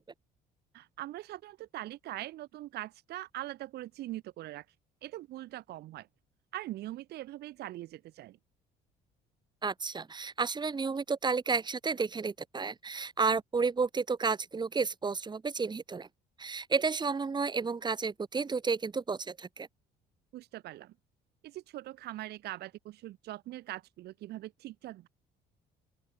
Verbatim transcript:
আমরা সাধারণত তালিকায় নতুন কাজটা আলাদা করে চিহ্নিত করে রাখি। এতে ভুলটা কম হয়। আর নিয়মিত এভাবেই চালিয়ে যেতে চাই। আচ্ছা, আসলে নিয়মিত তালিকা একসাথে দেখে নিতে পারেন। আর পরিবর্তিত কাজগুলোকে স্পষ্টভাবে চিহ্নিত রাখুন। এতে সমন্বয় এবং কাজের গতি দুইটাই কিন্তু বজায় থাকে। বুঝতে পারলাম। এই যে ছোট খামারে গবাদি পশুর যত্নের কাজগুলো কিভাবে ঠিকঠাক